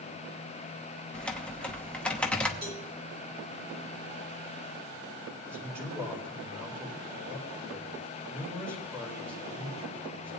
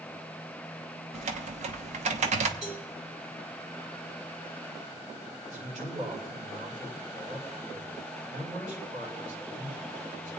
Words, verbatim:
Since July, the mountain had operated numerous projects of engineering